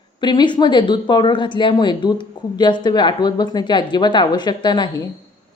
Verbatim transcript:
प्रीमिक्समध्ये दूध पावडर घातल्यामुळे दूध खूप जास्त वेळ आटवत बसण्याची अजिबात आवश्यकता नाही.